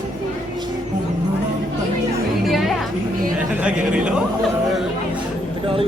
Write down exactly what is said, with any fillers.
വീഡിയോയാ